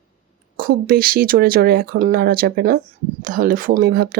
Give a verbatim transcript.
খুব বেশি জোরে জোরে এখন নাড়া যাবে না, তাহলে ফোমি ভাবটা